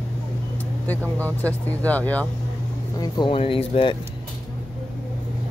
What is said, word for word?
I think I'm gonna test these out, y'all. Let me put one of these back.